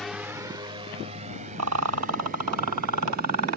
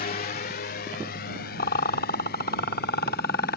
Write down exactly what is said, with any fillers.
(no speech)